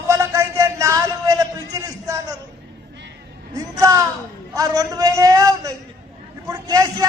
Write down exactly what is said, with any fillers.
వాళ్ళకైతే నాలుగు వేల పింఛన్ ఇస్తున్నారు, ఇంకా ఆ రెండు వేలే ఉన్నాయి. ఇప్పుడు కేసీఆర్